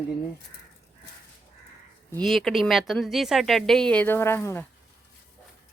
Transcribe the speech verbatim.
Iya kedimetan di sadade ya itu orang enggak.